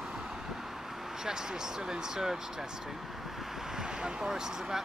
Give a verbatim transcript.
Chester's still in surge testing, and Boris is about